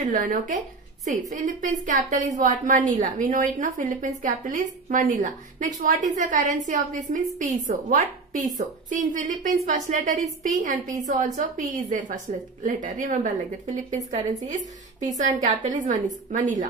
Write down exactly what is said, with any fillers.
learn, okay? See, Philippines capital is what? Manila. We know it now. Philippines capital is Manila. Next, what is the currency of this? Means peso. What? Peso. See, in Philippines, first letter is P and peso also P is their first letter. Remember like that. Philippines currency is peso and capital is Manila.